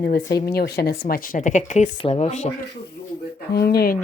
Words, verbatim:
Це мені взагалі не смачне, таке кисле взагалі. А може, що зуби так? Ні, ні.